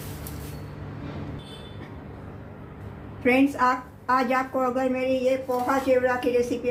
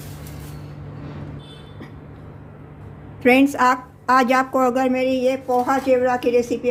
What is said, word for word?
friends, आप आज आपको अगर मेरी ये पोहा चिवड़ा की रेसिपी